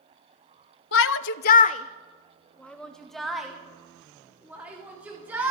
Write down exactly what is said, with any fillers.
Why won't you die? Why won't you die? Why won't you die?